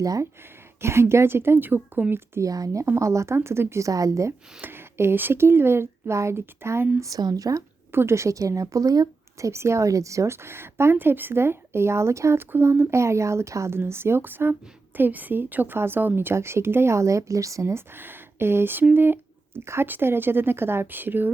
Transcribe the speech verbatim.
Gerçekten çok komikti yani. Ama Allah'tan tadı güzeldi. Ee, şekil ver, verdikten sonra pudra şekerine bulayıp tepsiye öyle diziyoruz. Ben tepside yağlı kağıt kullandım. Eğer yağlı kağıdınız yoksa tepsiyi çok fazla olmayacak şekilde yağlayabilirsiniz. Ee, şimdi kaç derecede ne kadar pişiriyoruz?